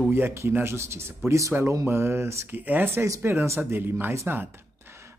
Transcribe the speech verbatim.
e aqui na justiça. Por isso Elon Musk, essa é a esperança dele, mais nada.